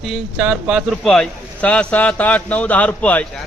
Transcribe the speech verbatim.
तीन चार पाच रुपये, सहा सात आठ नऊ दहा रुपये.